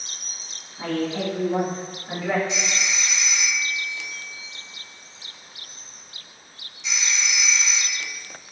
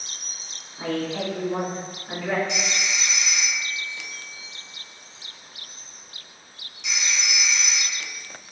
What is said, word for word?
I ate everyone undressed.